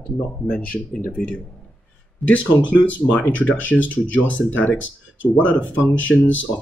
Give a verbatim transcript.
not mentioned in the video. This concludes my introductions to geosynthetics. So what are the functions of